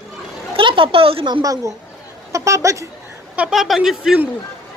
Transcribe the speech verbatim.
Kala papa oki mambango. Papa baki, papa bangi fimbu.